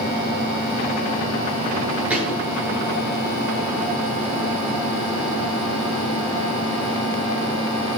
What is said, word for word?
(no speech)